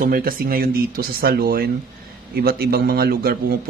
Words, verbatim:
customer kasi ngayon dito sa salon. Iba't ibang mga lugar pumupunta.